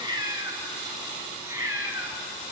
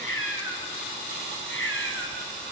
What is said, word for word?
(no speech)